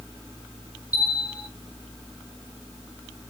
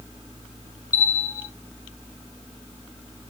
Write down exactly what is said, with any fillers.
(no speech)